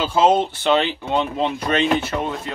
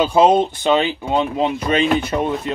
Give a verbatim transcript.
hole, sorry, one, one drainage hole if you